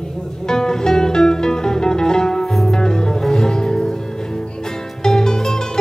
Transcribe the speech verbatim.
(no speech)